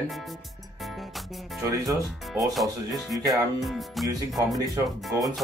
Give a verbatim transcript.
chorizos or sausages. You can I'm using combination of go and